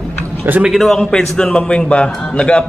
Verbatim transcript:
Kasi may ginawa akong page doon, Ma'am Wing ba? Nag